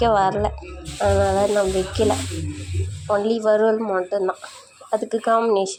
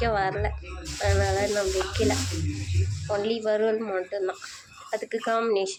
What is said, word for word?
வைக்க வரல, அதனால் நான் வைக்கல. ஒன்லி வறுவல் மட்டும்தான். அதுக்கு காம்பினேஷன்